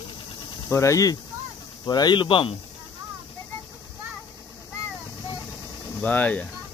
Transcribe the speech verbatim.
Por allí, por ahí los vamos. Vaya.